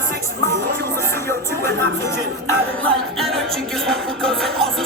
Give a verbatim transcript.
Six molecules of C O two and oxygen, added like energy gives more glucose and also